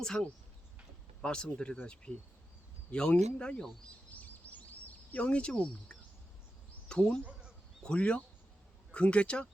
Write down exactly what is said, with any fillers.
항상 말씀드리다시피 영입니다. 영. 영이지 뭡니까? 돈? 권력? 근계짝?